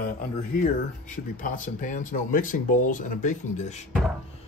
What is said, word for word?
Uh, under here should be pots and pans, no, mixing bowls and a baking dish.